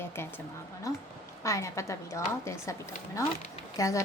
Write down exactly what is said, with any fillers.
ကန်ချင်ပါပါเนาะအားနဲ့ပတ်သက်ပြီးတော့တင်ဆက်ပြီးတော့မယ်เนาะကန်